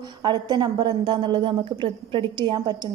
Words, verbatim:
അടുത്ത നമ്പർ എന്താണെന്നുള്ളത് നമുക്ക് പ്രെഡിക്റ്റ് ചെയ്യാൻ പറ്റും.